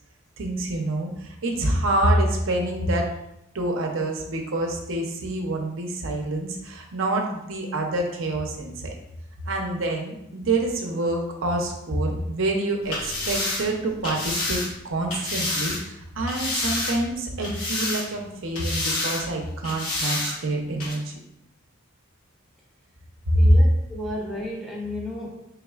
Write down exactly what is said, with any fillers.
things, you know. It's hard explaining that to others because they see only silence, not the other chaos inside. And then there is work or school where you expected to participate constantly, and sometimes I feel like I'm failing because I can't match their energy. Yeah, you are right. And you know,